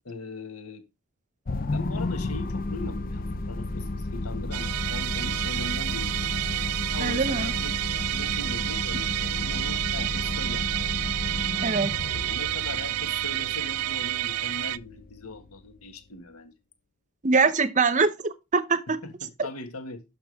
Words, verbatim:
Ee, ben bu arada şeyi çok duymadım ya. Kronos ve Sihircan'da ben ben kendi çevremden duymadım. Ama Öyle mi? mesela Metin de şey söylemişti. Onu herkes söyler. Evet. Ne kadar herkes söylese de bu onun mükemmel bir dizi olduğunu değiştirmiyor bence. Gerçekten mi? Tabii tabii.